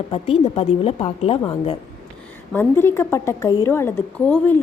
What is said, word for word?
பற்றி இந்த பதிவில் பார்க்கலாம் வாங்க. மந்திரிக்கப்பட்ட கயிறோ அல்லது கோவில்